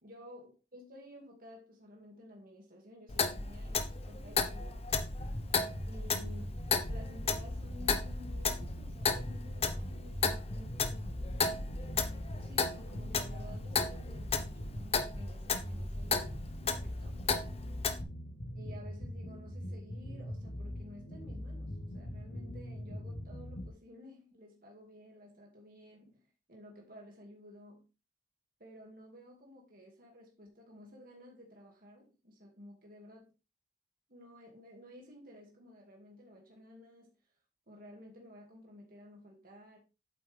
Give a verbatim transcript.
Yo yo estoy enfocada, pues, solamente en la administración, yo soy ingeniera en contabilidad. Y las entradas son sí, o sea, como la verdad, es en ese en ese aspecto. Y a veces digo: "No sé seguir", o sea, porque no está en mis manos. O sea, realmente yo hago todo lo posible, les pago bien, las trato bien, en lo que pueda les ayudo, pero no veo como que esa respuesta, como esas ganas de trabajar, o sea, como que de verdad no hay ne no hay ese interés como de realmente le voy a echar ganas, o realmente me voy a comprometer a no faltar.